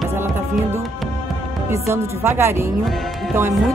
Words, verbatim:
mas ela tá vindo pisando devagarinho, então é muito